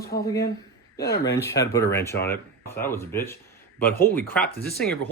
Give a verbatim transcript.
it's called again? Yeah, wrench. Had to put a wrench on it. That was a bitch. But holy crap, does this thing ever hold?